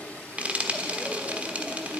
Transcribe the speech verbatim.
(no speech)